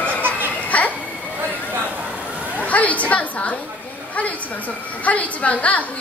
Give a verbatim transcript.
春一番さん春一番そう春一番が冬